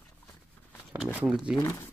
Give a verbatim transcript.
Haben wir schon gesehen.